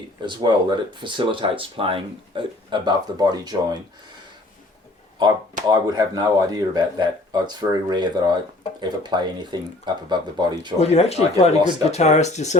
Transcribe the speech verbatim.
as well, that it facilitates playing above the body join. I I would have no idea about that. It's very rare that I ever play anything up above the body joint. Well, you're actually quite a good guitarist yourself.